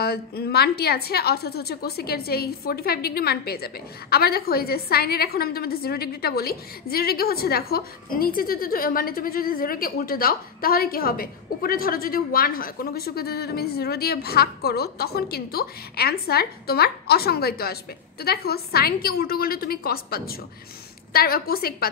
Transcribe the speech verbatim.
মানটি আছে, অর্থাৎ হচ্ছে কোসেকের যে ফোর্টি ফাইভ ডিগ্রি মান পেয়ে যাবে। আবার দেখো এই যে সাইনের, এখন আমি তোমাদের জিরো ডিগ্রিটা বলি। জিরো ডিগ্রি হচ্ছে দেখো নিচে যদি মানে তুমি যদি জিরোকে উল্টে দাও তাহলে কি হবে, উপরে ধরো যদি ওয়ান হয়, কোনো কিছুকে যদি তুমি জিরো দিয়ে ভাগ করো তখন কিন্তু অ্যান্সার তোমার অসংজ্ঞায়িত আসবে। তো দেখো সাইনকে উল্টো করলে তুমি কস পাচ্ছ, তার কোসেক পাচ্ছ।